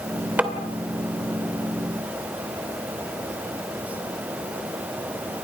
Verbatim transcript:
(no speech)